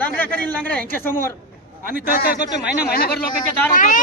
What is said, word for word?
लांगड्या करीन लांगड्या यांच्या समोर आम्ही तळतळ करतो महिना महिनाभर लोकांच्या दारात